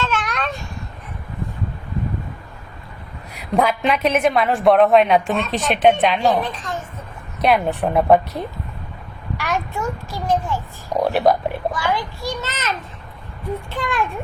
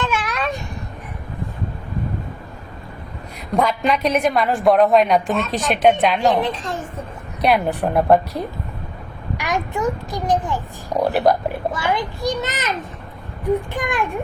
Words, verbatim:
ভাত না খেলে যে মানুষ বড় হয় না, তুমি কি সেটা জানো? কেন সোনা পাখি? ওরে বাবারে বাবা।